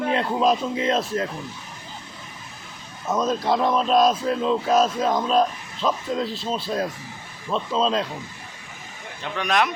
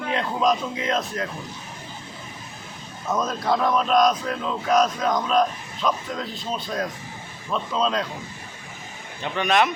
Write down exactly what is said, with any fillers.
নিয়ে খুব আতঙ্কেই আছি এখন। আমাদের কাটামাটা আছে, নৌকা আছে, আমরা সবচেয়ে বেশি সমস্যায় আছি বর্তমানে এখন। আপনার নাম?